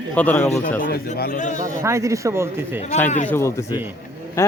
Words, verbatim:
কত টাকা বলছে? সাঁত্রিশশো বলতেছে। সাঁত্রিশশো বলতেছে।